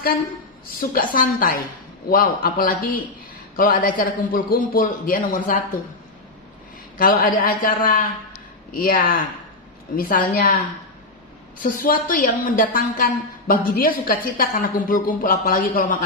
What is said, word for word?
kan suka santai. Wow, apalagi kalau ada acara kumpul-kumpul dia nomor satu. Kalau ada acara ya misalnya sesuatu yang mendatangkan bagi dia sukacita karena kumpul-kumpul, apalagi kalau makan